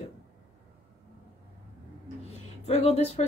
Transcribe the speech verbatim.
Virgo, this person